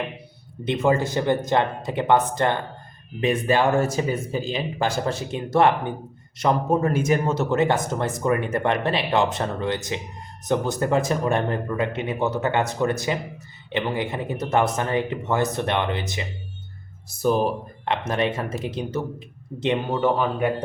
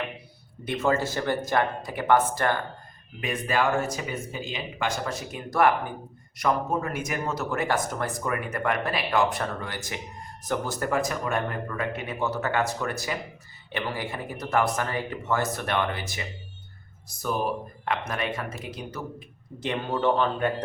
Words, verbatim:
Default হিসেবে চার থেকে পাঁচটা বেজ দেওয়া রয়েছে, বেজ ভেরিয়েন্ট। পাশাপাশি কিন্তু আপনি সম্পূর্ণ নিজের মতো করে কাস্টমাইজ করে নিতে পারবেন, একটা অপশানও রয়েছে। সো বুঝতে পারছেন ওরা আমি প্রোডাক্টটি নিয়ে কতটা কাজ করেছে, এবং এখানে কিন্তু তাওসানের একটি ভয়েসও দেওয়া রয়েছে। সো আপনারা এখান থেকে কিন্তু গেম মোডও অন রাখতে